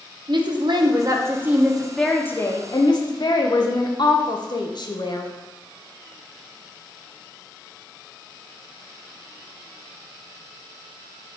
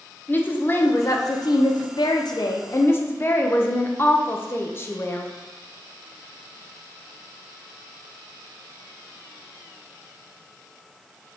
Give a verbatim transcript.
"Missus Lynde was up to see Missus Barry today, and Missus Barry was in an awful state," she wailed.